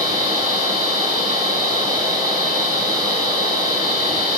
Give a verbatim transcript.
(no speech)